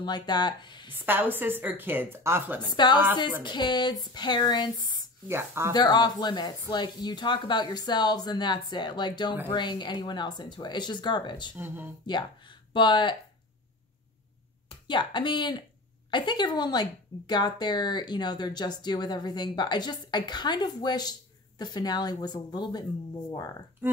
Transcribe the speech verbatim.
like that. Spouses or kids, off limits. Spouses, off limits. Kids, parents. Yeah, off they're limits. Off limits. Like, you talk about yourselves and that's it. Like, don't right. bring anyone else into it. It's just garbage. Mm-hmm. Yeah. But, yeah, I mean, I think everyone, like, got their, you know, their just due with everything. But I just, I kind of wish the finale was a little bit more.